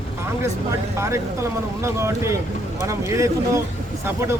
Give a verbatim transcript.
Congress party కార్యకర్తలు మనం ఉన్నాం కాబట్టి మనం ఏదైతుందో సపోర్ట్